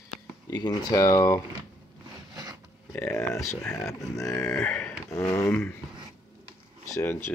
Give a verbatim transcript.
You can tell, yeah, that's what happened there. Um, so just